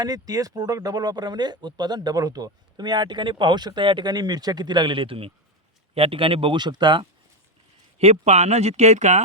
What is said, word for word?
आणि तेच product double वापरल्यामुळे उत्पादन डबल होतो। तुम्ही या ठिकाणी पाहू शकता, या ठिकाणी मिरच्या किती लागलेली आहे तुम्ही या ठिकाणी बघू शकता। हे पानं जितके आहेत का